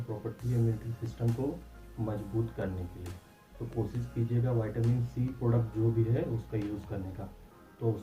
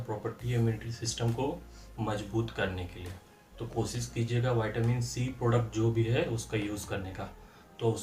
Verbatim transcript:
Property है immunity system को मजबूत करने के लिए। तो कोशिश कीजिएगा विटामिन सी प्रोडक्ट जो भी है उसका यूज़ करने का। तो